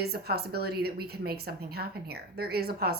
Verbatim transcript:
is a possibility that we could make something happen here. There is a possibility